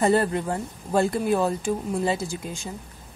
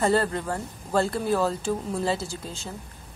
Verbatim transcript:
Hello everyone, welcome you all to Moonlight Education.